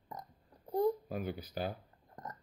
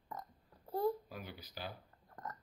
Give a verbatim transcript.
満足した？